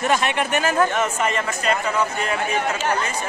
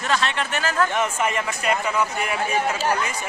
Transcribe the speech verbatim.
जरा हाई कर देना इधर. Yeah, so I am a captain of J M D Inter College.